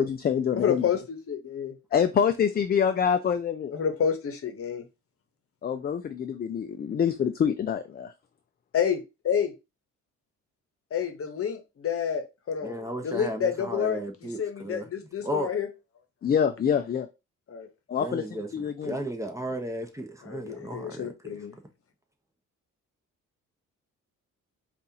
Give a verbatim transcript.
You change your I'm gonna post this shit, gang. Hey, post this shit, video guy. Post that. I'm gonna post this shit, gang. Oh, bro, we finna get it. Niggas finna tweet tonight, man. Hey, hey, hey, the link that hold on, man, I wish the I link that double R. You sent me that this this oh. one right here. Yeah, yeah, yeah. All right. Oh, I'm finna send it to you again. I got hard ass pits. I ain't got no hard ass pits.